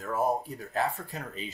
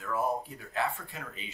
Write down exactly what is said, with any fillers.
They're all either African or Asian.